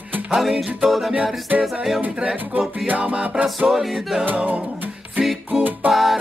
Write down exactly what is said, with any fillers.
Além de toda a minha tristeza, eu me entrego corpo e alma pra solidão. Fico para